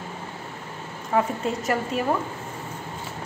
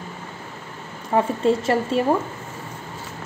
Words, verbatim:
काफ़ी तेज़ चलती है वो।